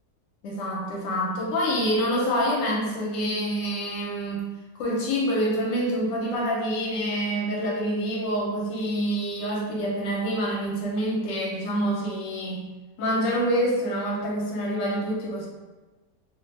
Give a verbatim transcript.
Esatto, esatto. Poi non lo so, io penso che mm, col cibo eventualmente un po' di patatine per l'aperitivo, così gli ospiti appena arrivano inizialmente, diciamo, si mangiano questo, una volta che sono arrivati tutti così.